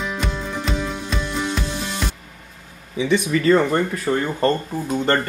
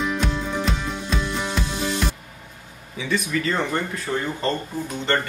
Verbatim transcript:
In this video, I'm going to show you how to do the